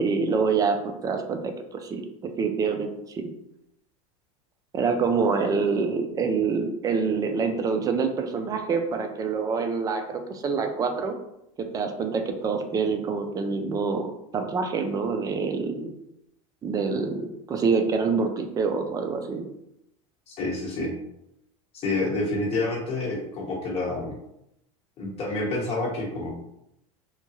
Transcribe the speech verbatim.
Y luego ya pues, te das cuenta que pues sí, definitivamente sí. Era como el, el, el, la introducción del personaje para que luego en la, creo que es en la cuatro, que te das cuenta que todos tienen como que el mismo tatuaje, ¿no? Del, del pues sí, de que eran mortíferos o algo así. Sí, sí, sí. Sí, definitivamente como que la... También pensaba que como